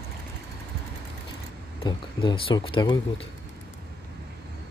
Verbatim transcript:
Так, да, сорок второй год.